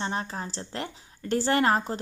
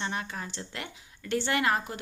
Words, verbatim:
ಚೆನ್ನಾಗಿ ಕಾಣಿಸುತ್ತೆ. ಡಿಸೈನ್ ಹಾಕೋದು